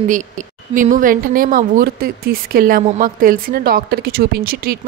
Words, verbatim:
మేము వెంటనే మా ఊరు తీసుకెళ్ళాము. మాకు తెలిసిన డాక్టర్కి చూపించి ట్రీట్మెంట్